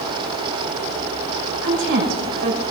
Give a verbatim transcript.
Content for